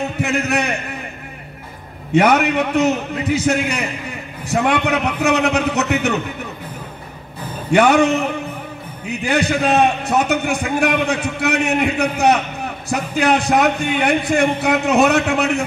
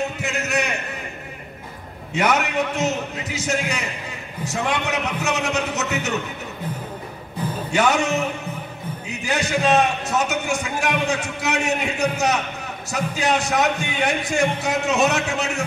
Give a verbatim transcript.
ಅಂತ ಹೇಳಿದ್ರೆ ಯಾರು ಇವತ್ತು ಬ್ರಿಟಿಷರಿಗೆ ಕ್ಷಮಾಪಣಾ ಪತ್ರವನ್ನು ಬರೆದು ಕೊಟ್ಟಿದ್ರು, ಯಾರು ಈ ದೇಶದ ಸ್ವಾತಂತ್ರ್ಯ ಸಂಗ್ರಾಮದ ಚುಕ್ಕಾಣಿಯನ್ನು ಹಿಡಿದಂತ ಸತ್ಯ, ಶಾಂತಿ, ಅಹಿಂಸೆಯ ಮುಖಾಂತರ ಹೋರಾಟ ಮಾಡಿದ